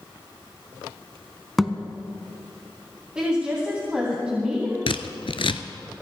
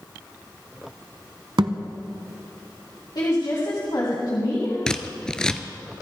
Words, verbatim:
It is just as pleasant to me